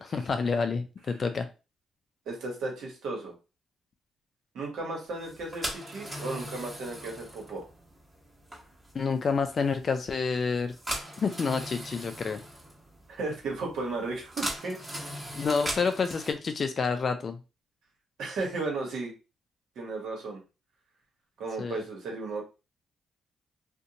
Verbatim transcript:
Vale, vale, te toca. Esta está chistoso. Nunca más tener que hacer chichi o nunca más tener que hacer popó. Nunca más tener que hacer... No, chichi, yo creo. Es que el popó es más rico. No, pero pues es que el chichi es cada rato. Bueno, sí, tienes razón. Como pues Sí. sería uno